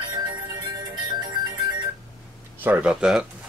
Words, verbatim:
Sorry about that.